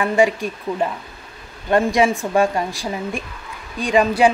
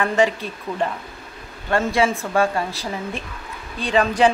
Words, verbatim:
అందరికీ కూడా రంజాన్ శుభాకాంక్షలు అండి. ఈ రంజాన్